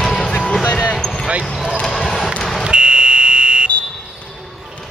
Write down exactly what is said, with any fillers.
交代で。はい。